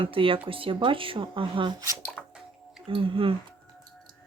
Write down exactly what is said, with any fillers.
Якось я бачу, ага. Угу.